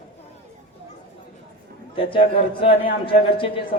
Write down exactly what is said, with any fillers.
त्याच्या घरचं आणि आमच्या घरचे जे